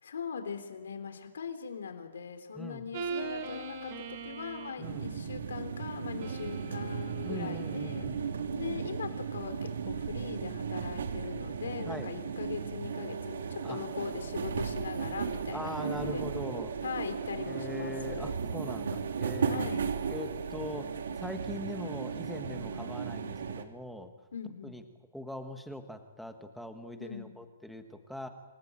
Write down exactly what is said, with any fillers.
そうですね、ま、社会人なので、そんなうん。に休みが取れなかった時は、ま、いうん。っしゅうかんか、ま、にしゅうかんうんうんぐらいかうん。で、今とかは結構フリーで働いてるので、なんかはい。いっかげつ、にかげつでちょっとあ。向こうで仕事しながらみたいなああ、なる感じでほど。はい、行ったりもします。へえ、あ、そうなんだ。へはい。え。えっと、最近でも以前でも構わないんですけども、うんうん。特にここが面白かったとか、思い出に残っうん。てるとか